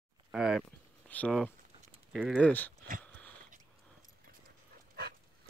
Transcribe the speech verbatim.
Alright, so here it is.